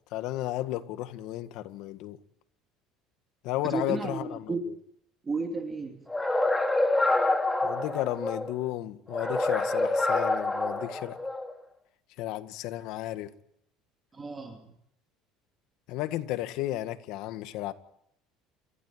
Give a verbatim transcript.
تعالى انا اقابلك ونروح نوينت هرم ميدو. ده اول حاجه هتودينا تروح على هرم ميدو. وايه تاني؟ اوديك هرم ميدوم واوريك شارع صالح سالم واوديك شارع شارع عبد السلام عارف. اه. اماكن تاريخيه هناك يا عم، شارع